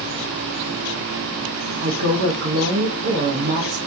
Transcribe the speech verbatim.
I go to glow or max